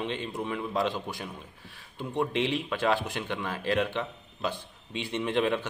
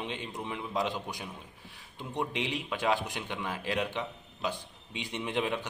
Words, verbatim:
होंगे, इम्प्रूवमेंट में बारह सौ क्वेश्चन होंगे। तुमको डेली पचास क्वेश्चन करना है एरर का, बस बीस दिन में जब एरर